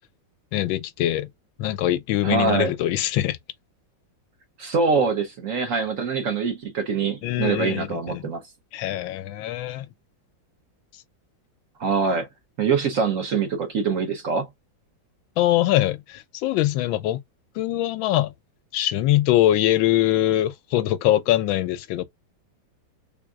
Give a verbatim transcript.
ね、できて、なんか有名になれはい。るといいですね。そうですね。はい。また何かのいいきっかけうになればいいなとは思ってん。ます。へえ。はい。ヨシさんの趣味とか聞いてもいいですか？ああ、はいはい。そうですね。まあ僕はまあ、趣味と言えるほどかわかんないんですけど、